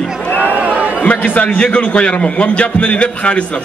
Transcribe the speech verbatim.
Macky Sall yëgalu ko yaramam moom jàpp na ni lépp xaalis la